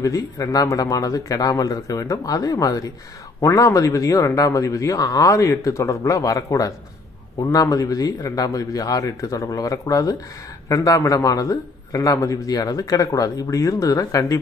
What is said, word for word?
அதிபதி இரண்டாம் இடமானது கெடாமல் இருக்க வேண்டும். அதே மாதிரி ஒன்றாம் அதிபதியும் ரெண்டாம் அதிபதியும் ஆறு எட்டு தொடர்பில் வரக்கூடாது. ஒன்றாம் அதிபதி ரெண்டாம் அதிபதி ஆறு எட்டு தொடர்பில் வரக்கூடாது. ரெண்டாம் இடமானது ரெண்டாம் அதிபதியானது கிடக்கூடாது. இப்படி இருந்ததுன்னா கண்டிப்பாக